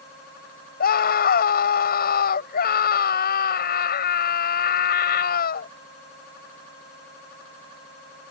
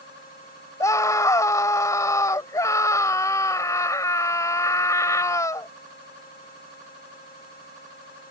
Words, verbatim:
Oh, God!